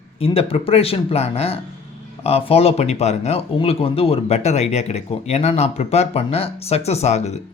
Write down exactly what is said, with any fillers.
இந்த ப்ரிப்பரேஷன் பிளானை ஃபாலோ பண்ணி பாருங்கள். உங்களுக்கு வந்து ஒரு பெட்டர் ஐடியா கிடைக்கும். ஏன்னா நான் ப்ரிப்பேர் பண்ண சக்ஸஸ் ஆகுது.